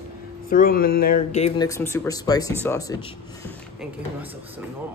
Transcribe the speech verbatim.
Threw them in there, gave Nick some super spicy sausage, and gave myself some normal.